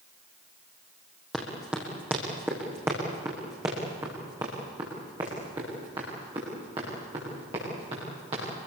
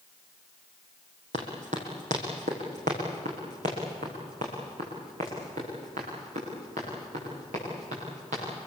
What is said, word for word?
(no speech)